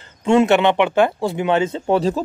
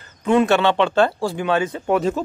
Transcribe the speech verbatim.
prune करना पड़ता है उस बीमारी से पौधे को